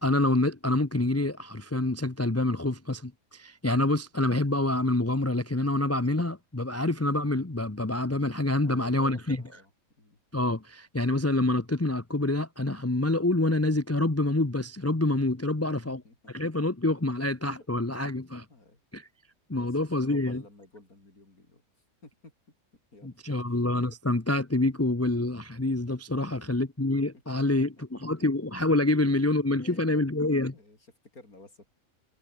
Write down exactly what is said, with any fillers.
أنا لو الن أنا ممكن ييجي لي حرفيًا سكتة قلبية من الخوف مثلًا، يعني أنا بُص أنا باحب أوي أعمل مغامرة، لكن أنا وأنا باعملها بابقى عارف إن أنا باعمل ب بابقى باعمل حاجة هاندم عليها وأنا بتعمل فيها. حاجة آه. آه، يعني مثلًا لمّا نطيت من على الكوبري ده، أنا عمّال أقول وأنا نازل كده يا رب ما أموت بس، يا رب ما أموت، يا رب أعرف أعوم، أنا خايف أنط يُغمى عليّا تحت والّا حاجة، أيوه. بس فموضوع إن شاء فظيع الله يعني. لمّا ييجوا لنا المليون جنيه. يالّا إن شاء الله، أنا استمتعت بيك وبالحديث ده بصراحة خلّيتني أعلّي طموحاتي وأحاول أجيب المليون وأمّا نشوف هنعمل بيها إيه يعني. ماشي افتكرنا بس.